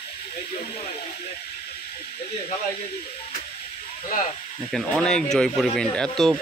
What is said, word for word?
দেখেন অনেক জয়পুরি প্রিন্ট, এত